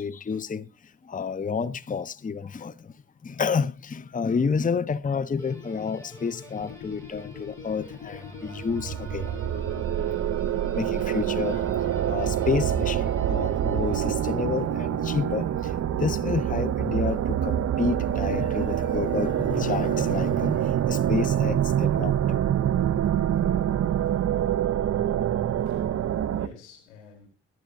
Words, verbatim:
reducing uh, launch cost even further. uh, Reusable technology will allow spacecraft to return to the Earth and be used again, making future uh, space mission uh, more sustainable and cheaper. This will help India to compete directly with global giants like uh, SpaceX and Optum. Yes, and